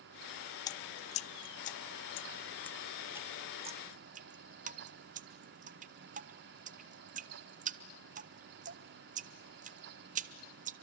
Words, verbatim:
(no speech)